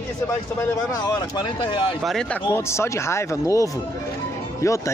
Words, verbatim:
E você vai, você vai levar na hora, quarenta reais. quarenta contos só de raiva, novo. E outra.